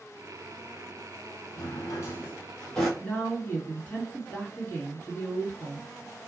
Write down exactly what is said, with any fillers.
Now he had been tempted back again to the old home.